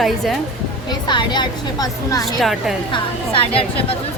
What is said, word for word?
Price आहे हे साडेआठशे पासून आहे स्टार्ट आहे. हां साडेआठशे पासून